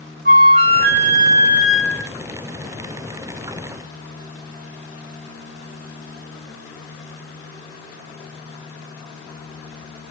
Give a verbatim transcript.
(no speech)